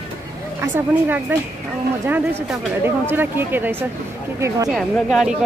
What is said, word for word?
आशा पनि राख्दै अब म जाँदैछु, तपाईँहरूलाई देखाउँछु ल के के रहेछ, के के गर्छ हाम्रो गाडीको